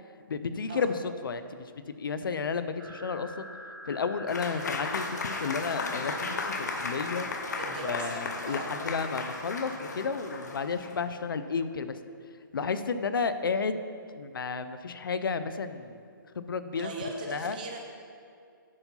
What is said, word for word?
ب- بتيجي كده بالصدفه، يعني انت مش بتبقي مثلا، يعني انا لما جيت اشتغل اصلا في الاول انا كان عندي فكره ان انا اركز في الكليه و- لحد بقى ما بخلص وكده، وبعدين اشوف بقى هشتغل ايه وكده. بس لاحظت ان انا قاعد ما مفيش حاجه مثلا خبره كبيره غيرت استفدتها. تفكيرك.